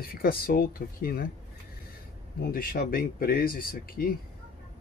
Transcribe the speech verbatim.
Fica solto aqui, né? Vamos deixar bem preso isso aqui.